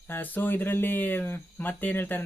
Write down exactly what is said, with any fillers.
so ಇದರಲ್ಲಿ ಮತ್ತೇನು ಹೇಳ್ತಾರೆ